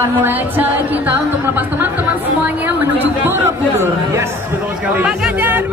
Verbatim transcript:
Mulai acara kita untuk melepas teman-teman semuanya menuju Borobudur. Yes, betul sekali.